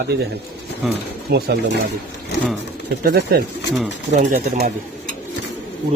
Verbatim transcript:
মাদি দেখেন, হুম মুসলমান মাদি, হুম এটা দেখছেন, হুম পুরান জাতের মাদি।